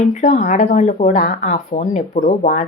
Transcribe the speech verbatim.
ఇంట్లో ఆడవాళ్ళు కూడా ఆ ఫోన్ ఎప్పుడూ వాడ